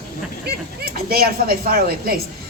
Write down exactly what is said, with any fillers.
And they are from a faraway place.